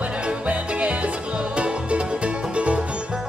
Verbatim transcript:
Winter when the gales blow.